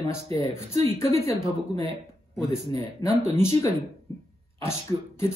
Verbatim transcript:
まして、普通いっかげつやるパブコメをですね、なんとにしゅうかんに圧縮、徹